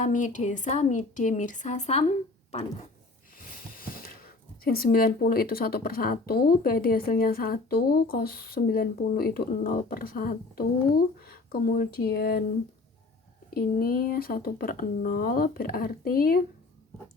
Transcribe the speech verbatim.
Mide sa, mide mirsa sampan. Sin sembilan puluh itu satu per satu, berarti hasilnya satu, cos sembilan puluh itu nol per satu, kemudian ini satu per nol, berarti